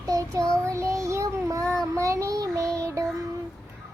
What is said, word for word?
ചോലയും Mamani മേടും